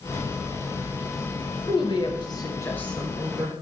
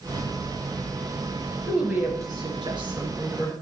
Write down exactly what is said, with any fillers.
We'll be able to suggest something for